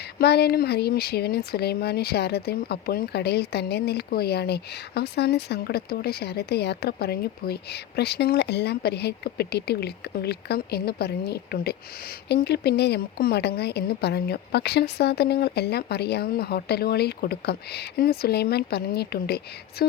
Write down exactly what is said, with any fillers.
ബാലനും ഹരിയും ശിവനും സുലൈമാനും ശാരദയും അപ്പോഴും കടയിൽ തന്നെ നിൽക്കുകയാണ്. അവസാനം സങ്കടത്തോടെ ശാരദ യാത്ര പറഞ്ഞു പോയി. പ്രശ്നങ്ങൾ എല്ലാം പരിഹരിക്കപ്പെട്ടിട്ട് വിളിക്ക വിളിക്കാം എന്ന് പറഞ്ഞിട്ടുണ്ട്. എങ്കിൽ പിന്നെ നമുക്കും മടങ്ങാം എന്ന് പറഞ്ഞു. ഭക്ഷണ സാധനങ്ങൾ എല്ലാം അറിയാവുന്ന ഹോട്ടലുകളിൽ കൊടുക്കാം എന്ന് സുലൈമാൻ പറഞ്ഞിട്ടുണ്ട്.